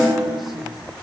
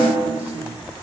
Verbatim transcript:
(no speech)